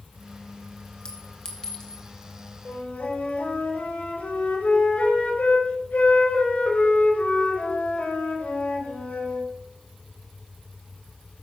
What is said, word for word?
(no speech)